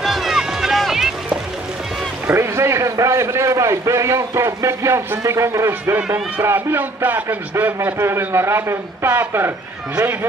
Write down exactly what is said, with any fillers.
Rizegen, Brian van Eerwijk, Berjan Top, Mick Jansen, Nick Onrust, Dylan Boomstra, Milan Takens, Dylan Van Pool en Ramon Pater.